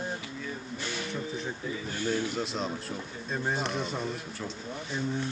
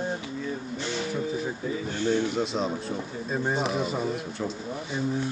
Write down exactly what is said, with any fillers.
Çok teşekkür ederim. Emeğinize sağlık. Çok. Emeğinize sağlık. Çok. Emeğinize